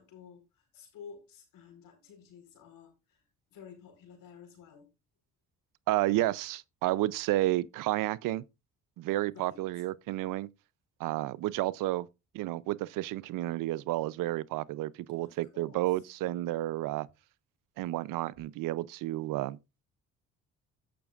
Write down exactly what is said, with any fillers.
outdoor sports and activities are very popular there as well? Uh, yes, I would say kayaking, very popular here, canoeing, uh, which also, you know, with the fishing community as well is very popular. People will take their boats and their uh, and whatnot and be able to uh,